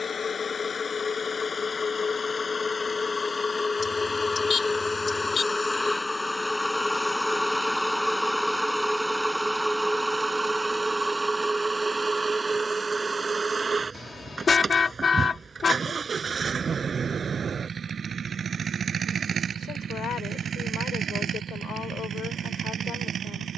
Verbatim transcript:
Since we're at it, we might as well get them all over and have done with them.